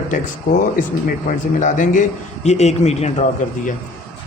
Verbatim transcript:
Text को इस mid point से मिला देंगे। ये एक मीडियन ड्रॉ कर दिया।